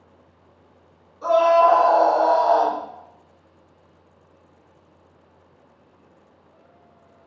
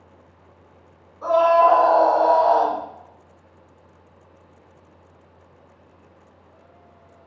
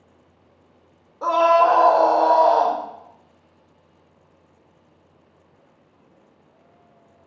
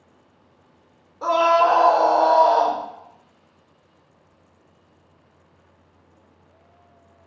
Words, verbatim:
Oh!